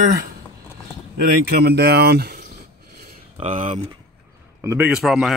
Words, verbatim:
It ain't coming down. Um, and the biggest problem I have